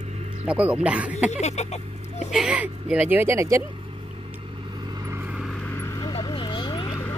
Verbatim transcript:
Đâu có rụng đâu. Vậy là chưa trái này chín.